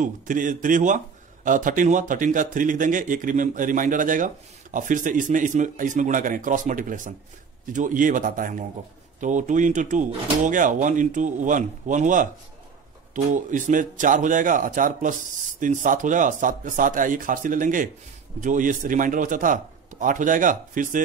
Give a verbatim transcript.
Three three हुआ, thirteen हुआ, thirteen का थ्री लिख देंगे, एक रिमाइंडर आ जाएगा और फिर से इसमें इसमें इसमें गुणा करें, क्रॉस मल्टीप्लिकेशन जो ये बताता है हम लोगों को। तो टू इंटू टू टू हो गया, वन इंटू वन वन हुआ, तो इसमें चार हो जाएगा, चार प्लस तीन सात हो जाएगा, सात सात एक हार्सी ले लेंगे, जो ये रिमाइंडर बचा था तो आठ हो जाएगा। फिर से